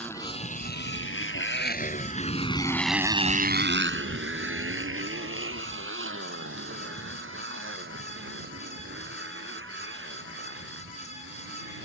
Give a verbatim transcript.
(no speech)